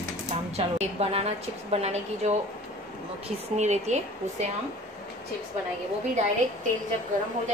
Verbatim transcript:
काम चालू। Banana chips बनाने की जो खिसनी रहती है उससे हम चिप्स बनाएंगे, वो भी डायरेक्ट तेल जब गर्म हो जाए